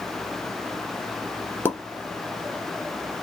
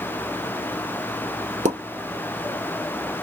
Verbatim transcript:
(no speech)